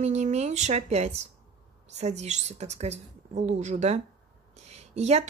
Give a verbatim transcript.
не меньше, опять садишься, так сказать, в лужу, да? И я